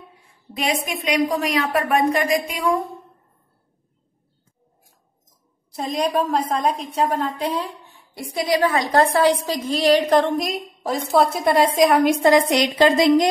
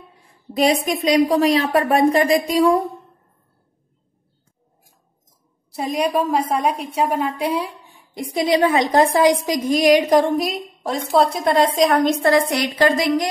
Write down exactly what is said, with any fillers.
Gas के flame को मैं यहाँ पर बंद कर देती हूँ। चलिए अब हम मसाला खिच्चा बनाते हैं। इसके लिए मैं हल्का सा इस पे घी ऐड करूंगी और इसको अच्छी तरह से हम इस तरह से ऐड कर देंगे।